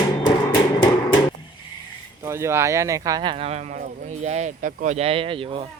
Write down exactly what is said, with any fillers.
તો જો આયા ને ખાયા ને અમારો ભાઈ જાય ટકો જાય જો